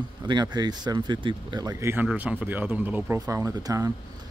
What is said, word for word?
I think I paid seven fifty at like eight hundred or something for the other one, the low profile one at the time.